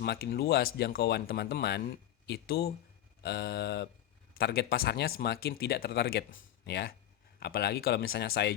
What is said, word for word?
semakin luas jangkauan teman-teman, itu eh, target pasarnya semakin tidak tertarget ya. Apalagi kalau misalnya saya